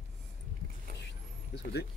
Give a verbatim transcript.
De ce côté.